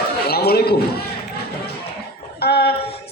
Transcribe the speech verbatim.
Assalamualaikum. Uh,